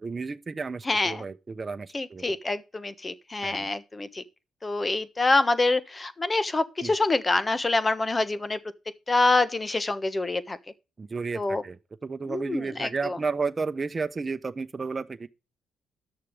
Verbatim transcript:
ওই মিউজিক থেকে আমেজটা হ্যাঁ, শুরু হয়, পূজার আমেজটা ঠিক, শুরু ঠিক। হয়। একদমই ঠিক। হ্যাঁ, হ্যাঁ। একদমই ঠিক। তো এইটা আমাদের মানে হুম। সবকিছুর সঙ্গে গান আসলে আমার মনে হয় জীবনের প্রত্যেকটা জিনিসের সঙ্গে জড়িয়ে থাকে। তো জড়িয়ে থাকে। ওতপ্রোতভাবে হুম, জড়িয়ে থাকে। একদম। আপনার হয়তো আরো বেশি আছে যেহেতু আপনি ছোটবেলা থেকেই